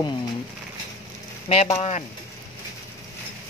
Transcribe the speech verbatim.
กลุ่มแม่บ้าน